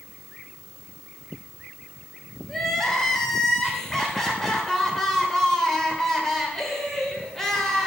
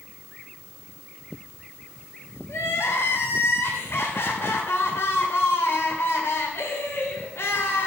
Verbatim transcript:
(no speech)